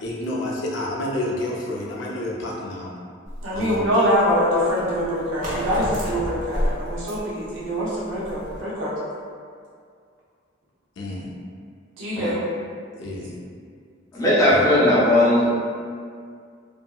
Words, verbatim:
ignore and say, ah, I might know your girlfriend, I might know your partner. I mean, we all have our different deal breakers. So that is a deal breaker. And so be it. If he wants to break up, break up. Mm-hmm. Do you know? Yes. Let her go now.